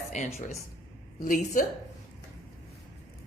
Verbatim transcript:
interest. Lisa?